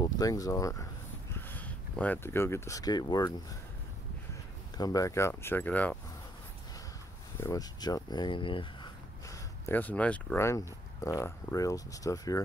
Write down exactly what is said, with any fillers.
Little things on it. Might have to go get the skateboard and come back out and check it out. Got a bunch of junk hanging here. They got some nice grind uh, rails and stuff here.